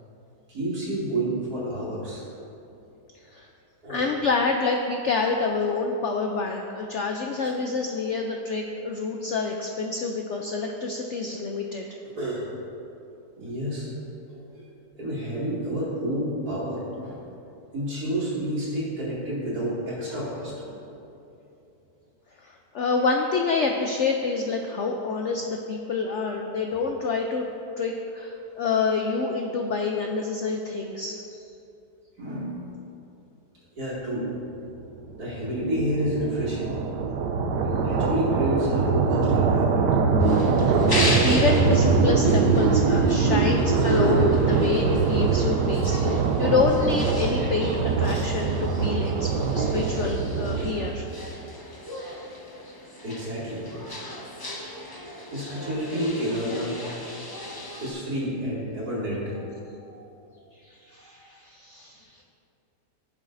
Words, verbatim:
keeps you going for hours. I'm glad like we carried our own power bank. Uh, charging services near the trek routes are expensive because electricity is limited. Yes, and having our own power ensures we stay connected without extra cost. Uh, one thing I appreciate is like how honest the people are. They don't try to trick uh, you into buying unnecessary things. Yeah, true. The humidity here is refreshing. It naturally creates a low cost environment. Even the simplest temples uh, shines alone with the way it gives you peace. You don't need any paid attraction to feel in spiritual uh, here. Exactly. Spirituality in Kerala is free and abundant.